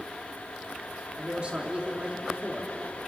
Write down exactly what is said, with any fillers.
And you're starting with it right before.